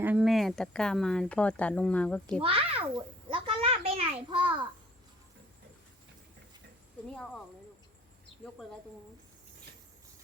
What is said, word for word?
อันแม่ตะกร้ามาพ่อตัดลงมาก็เก็บว้าวแล้วก็ลากไปไหนพ่อตัวนี้เอาออกเลยลูกยกไปไว้ตรงนี้